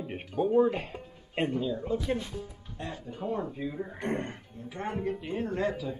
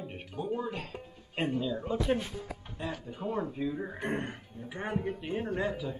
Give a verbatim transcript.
Just bored in there looking at the corn computer and trying to get the internet to